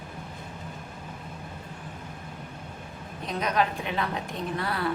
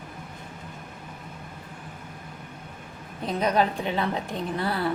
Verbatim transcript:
எங்கள் காலத்துலலாம் பார்த்திங்கன்னா